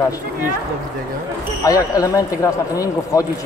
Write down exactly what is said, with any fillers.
A jak elementy gra na treningu wchodzić